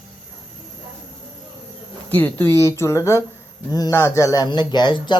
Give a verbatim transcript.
কি রে তুই এই চুলাটা না জ্বালে এমনি গ্যাস জ্বাল